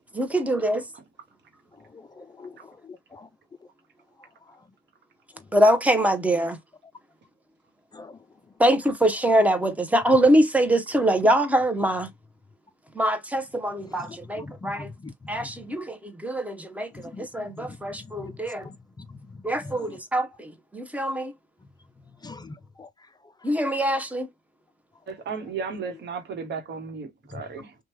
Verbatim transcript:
You can do this. But okay, my dear. Thank you for sharing that with us. Now, oh, let me say this too. Now, y'all heard my my testimony about Jamaica, right? Ashley, you can eat good in Jamaica. It's nothing but fresh food there. Their food is healthy. You feel me? You hear me, Ashley? Yes, I'm, yeah, I'm listening. I'll put it back on mute. Sorry.